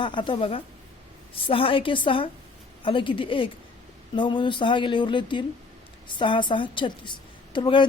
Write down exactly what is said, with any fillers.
आता बघा सहा एके सहा आलं किती एक, नऊ मधून सहा गेले उरले तीन, सहा सहा छत्तीस. तर बघा